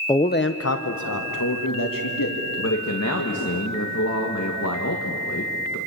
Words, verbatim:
Old Aunt Cockletop told her that she did. But it can now be seen that the law may apply ultimately